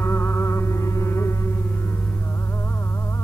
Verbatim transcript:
(no speech)